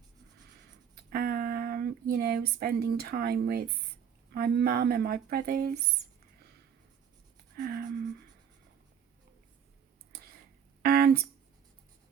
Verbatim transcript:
Um, you know, spending time with my mum and my brothers. Um, and